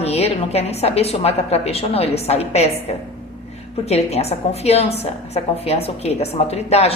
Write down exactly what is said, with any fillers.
marinheiro não quer nem saber se o mar está para peixe ou não, ele sai e pesca. Porque ele tem essa confiança, essa confiança o quê? Dessa maturidade,